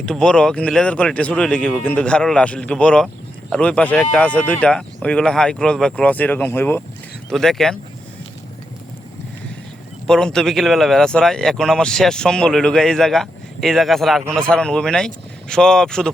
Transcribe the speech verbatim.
একটু বড়, কিন্তু লেজার কোয়ালিটি ছোটো হইলে কিব, কিন্তু ঘাড়লটা আসলে একটু বড়। আর ওই পাশে একটা আছে দুইটা, ওইগুলো হাই ক্রস বা ক্রস এরকম হইব। তো দেখেন পরন্তু বিকেলবেলা বেড়া চড়াই। এখন আমার শেষ সম্বল হইল এই জায়গা, এই জায়গা ছাড়া আর কোনো সারানো হবে নাই, সব শুধু